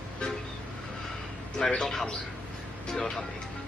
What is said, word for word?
นายไม่ต้องทำเดี๋ยวเราทำเอง